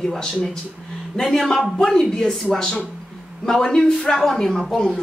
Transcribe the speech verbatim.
Washington. Nanya ma boni bi asi washo. Ma wani mfra o ne ma bon.